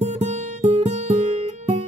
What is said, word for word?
(no speech)